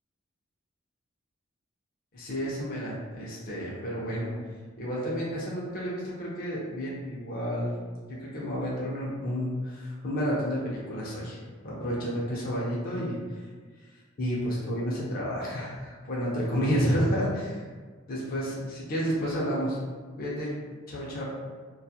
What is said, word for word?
Sí, esa mera, este, pero bueno, igual también, esa nunca la he visto, creo que bien, igual, yo creo que me voy a aventar un, un, un maratón de películas hoy, aprovechando que es sabadito y, y pues que hoy no se trabaja, bueno, entre comillas, ¿verdad? Después, si quieres, después hablamos, cuídate, chao, chao.